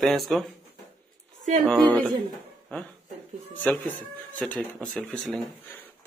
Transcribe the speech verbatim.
हैं इसको सेल्फी से, सेल्फी से से ठीक है, सेल्फी से लेंगे।